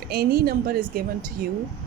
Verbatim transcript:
any number is given to you